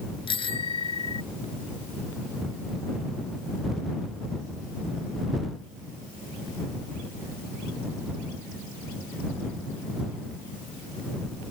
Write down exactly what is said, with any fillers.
(no speech)